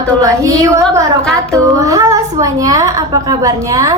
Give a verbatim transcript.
warahmatullahi wabarakatuh. Halo semuanya, apa kabarnya?